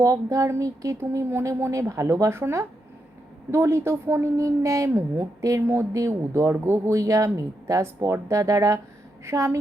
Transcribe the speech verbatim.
বকধার্মিককে তুমি মনে মনে ভালোবাসো না? দলিত ফণিনীর ন্যায় মুহূর্তের মধ্যে উদর্গ হইয়া মিথ্যা স্পর্ধা দ্বারা স্বামী